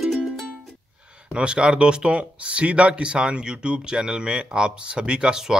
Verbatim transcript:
नमस्कार दोस्तों, सीधा किसान यूट्यूब चैनल में आप सभी का स्वागत